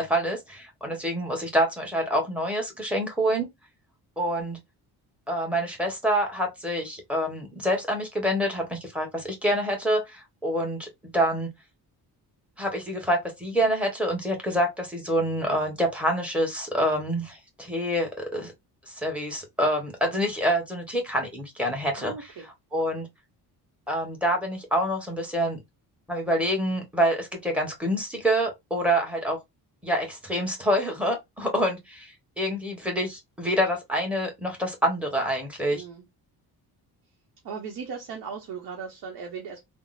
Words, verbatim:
der Fall ist. Und deswegen muss ich da zum Beispiel halt auch 'n neues Geschenk holen. Und, äh, meine Schwester hat sich, ähm, selbst an mich gewendet, hat mich gefragt, was ich gerne hätte. Und dann habe ich sie gefragt, was sie gerne hätte. Und sie hat gesagt, dass sie so 'n, äh, japanisches, ähm, Tee äh, Service, ähm also nicht äh, so 'ne Teekanne irgendwie gerne Ah, hätte. okay. Und, ähm, da bin ich auch noch so 'n bisschen am Überlegen, weil es gibt ja ganz günstige oder halt auch, ja, extremst teure. Und irgendwie will ich weder das eine noch das andere eigentlich. Mhm. Aber wie sieht das denn aus, wo du gerade hast dann erwähnt, erst